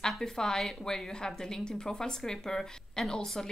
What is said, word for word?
Apify, where you have the LinkedIn profile scraper, and also